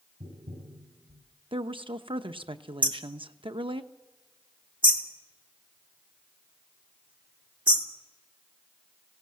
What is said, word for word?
There were still further speculations that relate.